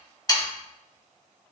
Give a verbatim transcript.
(no speech)